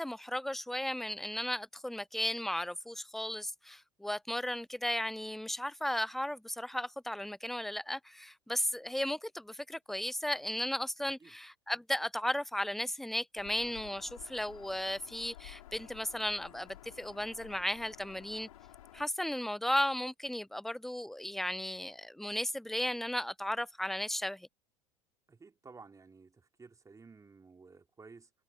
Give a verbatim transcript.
حتى مُحرَجة شوية من إن أنا أدخل مكان ما أعرفوش خالص وأتمرّن كده، يعني مش عارفة هاعرف بصراحة آخُد على المكان والّا لأ، بس هي ممكن تبقى فكرة كويسة إن أنا أصلًا أبدأ أتعرّف على ناس هناك كمان وأشوف لو في بنت مثلًا أبقى باتفق وبانزل معاها التمرين. حاسة إن الموضوع ممكن يبقى برضه يعني مناسب ليّا إن أنا أتعرّف على ناس شبهي. أكيد طبعًا، يعني تفكير سليم وكويس.